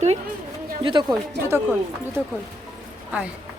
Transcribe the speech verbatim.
তুই জুতো খোল জুতো খোল জুতো খোল আয়